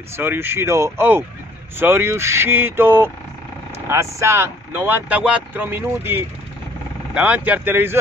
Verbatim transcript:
Sono riuscito, oh, sono riuscito a stare novantaquattro minuti davanti al televisore